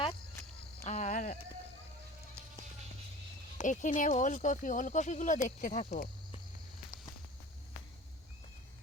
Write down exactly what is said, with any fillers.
আর এখানে ওলকপি, ওলকপিগুলো দেখতে থাকো।